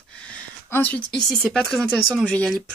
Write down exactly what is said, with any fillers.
Ensuite, ici, c'est pas très intéressant, donc je vais y aller